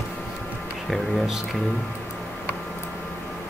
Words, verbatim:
Curious key.